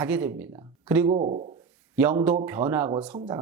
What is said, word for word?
가게 됩니다. 그리고 영도 변화하고 성장합니다.